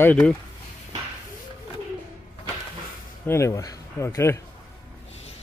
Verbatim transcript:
I do. Anyway, okay.